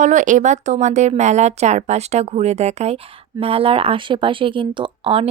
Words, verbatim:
চলো এবার তোমাদের মেলার চারপাশটা ঘুরে দেখাই। মেলার আশেপাশে কিন্তু অনেক